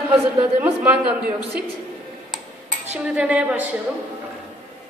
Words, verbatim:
Hazırladığımız mangan dioksit. Şimdi deneye başlayalım.